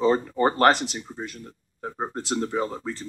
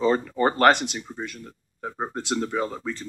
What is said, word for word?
or, or licensing provision that, that that's in the bill that we can